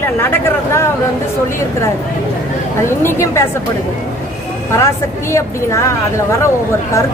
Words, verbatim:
நடக்கிறதா அவர் வந்து சொல்லி இருக்கிறாரு. அது இன்னைக்கும் பேசப்படுது. பராசக்தி அப்படின்னா அதுல வர ஒவ்வொரு கருத்து